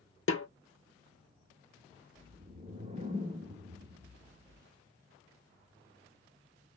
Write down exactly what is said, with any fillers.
(no speech)